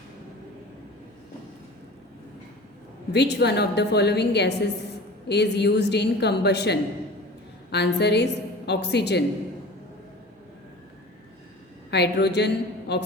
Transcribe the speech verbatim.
Which one of the following gases is used in combustion? Answer is oxygen. Hydrogen, oxygen.